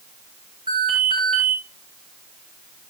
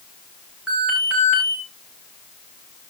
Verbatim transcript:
(no speech)